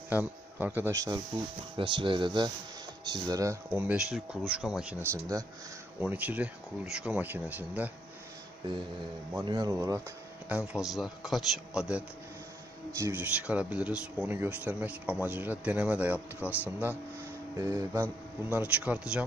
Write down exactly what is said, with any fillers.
Hem arkadaşlar bu vesileyle de sizlere on beşli kuluçka makinesinde, on ikili kuluçka makinesinde e, manuel olarak en fazla kaç adet civciv çıkarabiliriz onu göstermek amacıyla deneme de yaptık aslında. E, ben bunları çıkartacağım.